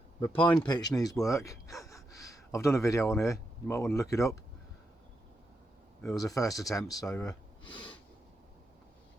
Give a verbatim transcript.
The pine pitch needs work. I've done a video on here, you might want to look it up. It was a first attempt, so uh,